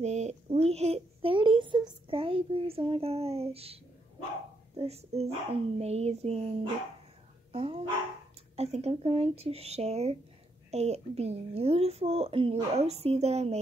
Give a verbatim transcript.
We hit thirty subscribers. Oh my gosh, this is amazing. Um, I think I'm going to share a beautiful new O C that I made.